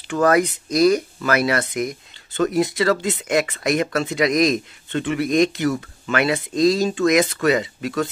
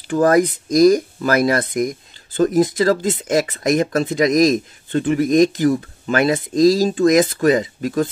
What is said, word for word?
twice a minus a. So instead of this x I have considered a, so it will be a cube minus a into a square, because